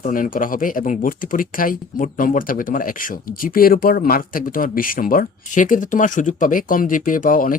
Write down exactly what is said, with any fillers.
প্রণয়ন করা হবে এবং ভর্তি পরীক্ষায় মোট নম্বর থাকবে তোমার একশো, জিপিএ এর উপর মার্ক থাকবে তোমার বিশ নম্বর। সেক্ষেত্রে তোমার সুযোগ পাবে কম জিপিএ পাওয়া অনেক